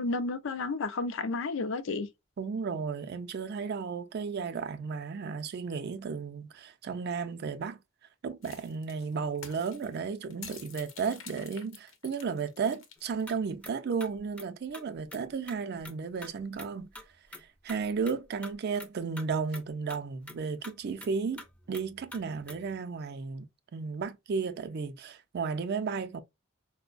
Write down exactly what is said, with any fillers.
Nơm nớp lo lắng và không thoải mái được á chị. Đúng rồi, em chưa thấy đâu. Cái giai đoạn mà hả, suy nghĩ từ trong Nam về Bắc, lúc bạn này bầu lớn rồi đấy, chuẩn bị về Tết để thứ nhất là về Tết, sanh trong dịp Tết luôn, nên là thứ nhất là về Tết, thứ hai là để về sanh con. Hai đứa căng ke từng đồng từng đồng về cái chi phí đi cách nào để ra ngoài ừ, Bắc kia, tại vì ngoài đi máy bay còn